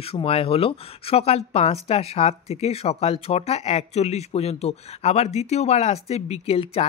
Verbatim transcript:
সময় হলো সকাল পাঁচটা সাত থেকে সকাল ছটা একচল্লিশ পর্যন্ত। আবার দ্বিতীয়বার আসছে বিকেল চার